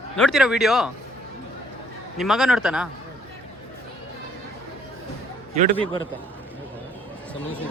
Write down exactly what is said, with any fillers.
ನೋಡ್ತೀರಾ ವಿಡಿಯೋ? ನಿಮ್ಮ ಮಗ ನೋಡ್ತಾನಾ? ಯೂಟ್ಯೂಬಿಗೆ ಬರುತ್ತೆ.